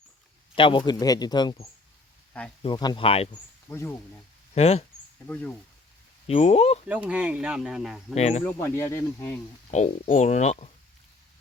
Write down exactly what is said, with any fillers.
เจ้าบ่ขึ้นไปเฮ็ดอยู่เทิงพุ่นใช่อยู่คันผายพุ่นบ่อยู่นะเฮ้อบ่อยู่อยู่ลงแห้งน้ำนั่นน่ะมันลงบ่อนเดียวได้มันแห้งโอ้โอ้เนาะ